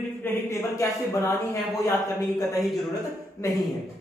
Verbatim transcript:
Table कैसे बनानी है वो याद करने की कतई जरूरत नहीं है।